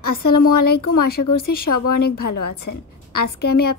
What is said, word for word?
আসসালামু আলাইকুম, আশা করছি সবাই অনেক ভালো আছেন। আজকে আমি